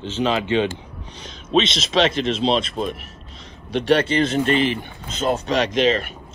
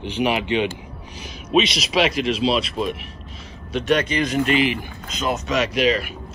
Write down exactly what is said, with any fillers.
is not good. We suspected as much, but the deck is indeed soft back there.